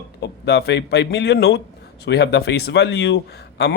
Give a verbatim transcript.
of the five million note. So we have the face value, amount